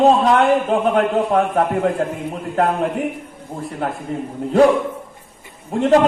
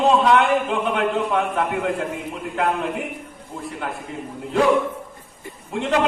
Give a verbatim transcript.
Mohai dua kabai dua pas tapi baca di multi tang lagi busi nasi di bunyi yo bunyi